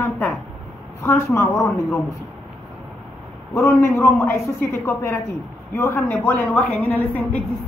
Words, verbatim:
franchement waroon nañ romb fi waroon nañ romb ay société coopérative yoo xam ne boo leen waxee ñu ne la seen existe